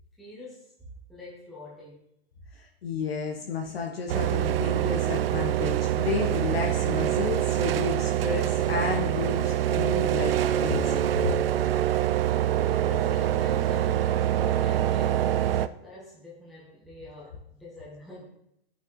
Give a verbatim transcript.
feels like floating. Yes, massages are tremendous advantage. They relax muscles, reduce stress, and boost immune like That's definitely a disadvantage.